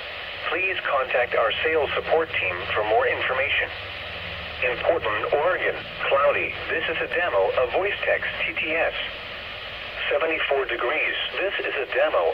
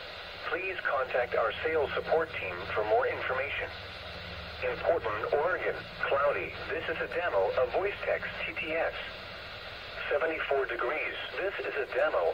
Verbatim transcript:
Please contact our sales support team for more information. In Portland, Oregon, cloudy. This is a demo of VoiceText T T S. seventy-four degrees. This is a demo